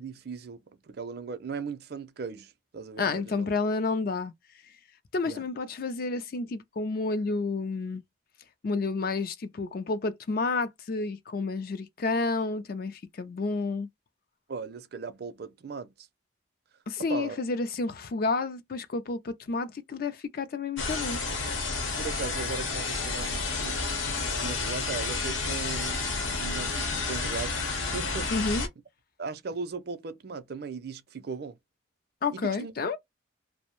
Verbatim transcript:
difícil, porque ela não, não é muito fã de queijo. Estás a ver? Ah, então para ela não dá. Então, mas yeah. também podes fazer assim, tipo, com molho, molho mais, tipo, com polpa de tomate e com manjericão, também fica bom. Olha, se calhar polpa de tomate. Sim, Opa. fazer assim um refogado, depois com a polpa de tomate, e que deve ficar também muito bom. Por acaso, agora que não sei mas lá está, ela fez com, com uhum. Acho que ela usa polpa de tomate também e diz que ficou bom. Ok, então